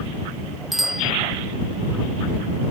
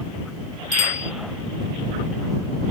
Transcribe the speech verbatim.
(no speech)